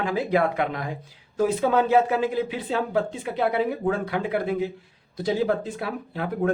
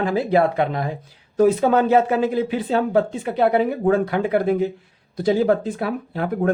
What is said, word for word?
हमें ज्ञात करना है। तो इसका मान ज्ञात करने के लिए फिर से हम बत्तीस का क्या करेंगे, गुणनखंड कर देंगे। तो चलिए बत्तीस का हम यहाँ पे गुणन